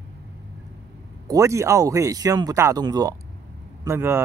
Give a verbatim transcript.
国际奥委会宣布大动作，那个